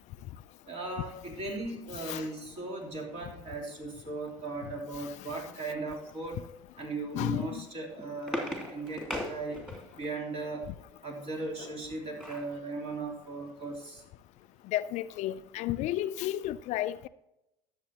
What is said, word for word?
Uh, it really uh, is so Japan has to so thought about what kind of food and you most uh, engage by beyond uh, observe sushi that uh, ramen of uh, course. Definitely. I'm really keen to try